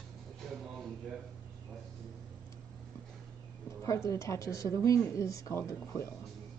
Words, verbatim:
part that attaches to the wing is called the quill.